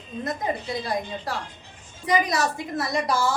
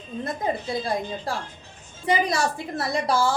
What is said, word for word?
ഇന്നത്തെ എടുക്കൽ കഴിഞ്ഞിട്ടോ. സൈഡ് ഇലാസ്റ്റിക് നല്ല ഡാർക്ക്